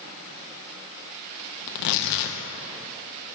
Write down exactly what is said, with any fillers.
(no speech)